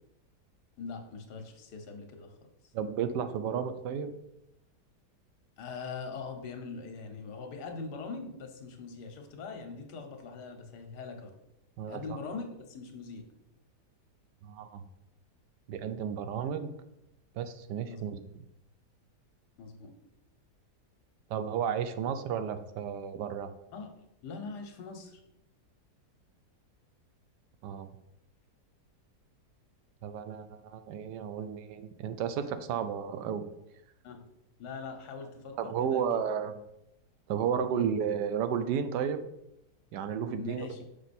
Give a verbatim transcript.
لا ما اشتغلتش في السياسة قبل كده خالص. طب بيطلع في برامج طيب؟ اه آه، بيعمل يعني، هو بيقدم برامج بس مش مذيع. شفت بقى يعني، دي تلخبط لوحدها، انا بسهلها لك اهو. اه بيقدم صح. برامج بس مش مذيع. اه بيقدم برامج بس مش مظبوط. مذيع. مظبوط. طب هو عايش في مصر ولا في بره؟ اه لا لا، عايش في مصر. اه. طب انا ايه اقول مين؟ انت اسئلتك صعبة قوي. اه لا لا، حاول طب تفكر كده هو كده. طب هو رجل رجل دين طيب؟ يعني له في الدين ماشي. وكده؟